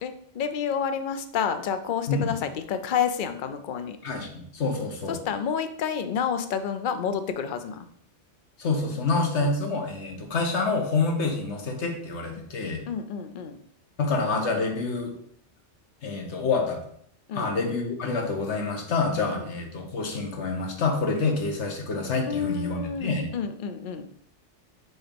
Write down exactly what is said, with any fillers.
え、レビュー終わりました。じゃあこうしてくだうん。さいって一回返すやんか、向こうに。はい。そうそうそしたらもう一回直した分が戻ってくるはずな。う。そうそうそう。直したやつも、えっと、会社のホームページに載せてって言われてうんて、うんだから、あ、じゃあレビュー、えっと、終わった。うん。あ、レビューありがとうございました。じゃあ、えっと、更新加えました。これで掲載してくださいっうていうふうに言われん。うーん。うんて、うんうん。